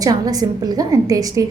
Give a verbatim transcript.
చాలా సింపుల్గా అండ్ టేస్టీగా